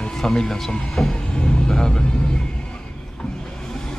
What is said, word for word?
familjen som behöver